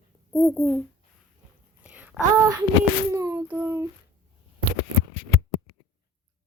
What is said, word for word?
Gugu. Ah memnun oldum.